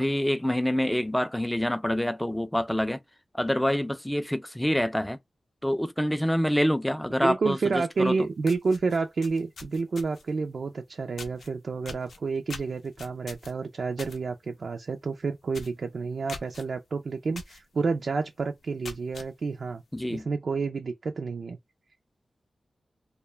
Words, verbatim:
ही एक महीने में एक बार कहीं ले जाना पड़ गया तो वो बात अलग है, अदरवाइज बस ये फिक्स ही रहता है। तो उस कंडीशन में मैं ले लूँ क्या, अगर आप बिल्कुल फिर सजेस्ट आपके करो लिए तो? बिल्कुल फिर आपके लिए बिल्कुल आपके लिए बहुत अच्छा रहेगा फिर तो, अगर आपको एक ही जगह पे काम रहता है और चार्जर भी आपके पास है तो फिर कोई दिक्कत नहीं है। आप ऐसा लैपटॉप लेकिन पूरा जांच परख के लीजिएगा कि हाँ जी। इसमें कोई भी दिक्कत नहीं है।